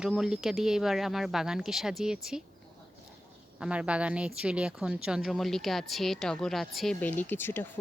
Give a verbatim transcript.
চন্দ্রমল্লিকা দিয়ে এবার আমার বাগানকে সাজিয়েছি। আমার বাগানে অ্যাকচুয়ালি এখন চন্দ্রমল্লিকা আছে, টগর আছে, বেলি কিছুটা ফুল